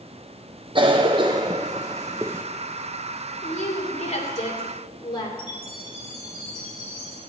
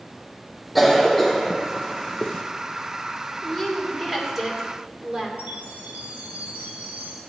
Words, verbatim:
You guessed it, left.